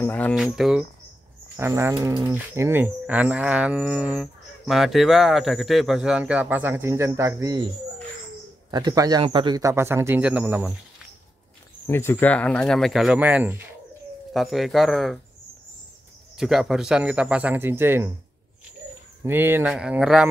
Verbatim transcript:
Anakan itu anakan ini, anakan Mahadewa ada gede, barusan kita pasang cincin tadi. Tadi panjang baru kita pasang cincin teman-teman. Ini juga anaknya Megaloman, satu ekor juga barusan kita pasang cincin. Ini ngeram